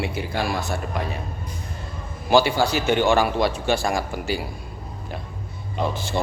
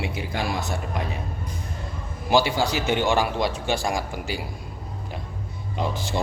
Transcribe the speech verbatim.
memikirkan masa depannya. Motivasi dari orang tua juga sangat penting ya. Kalau di sekolah